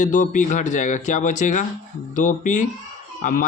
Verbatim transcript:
दो पी घट जाएगा, क्या बचेगा दो पी अब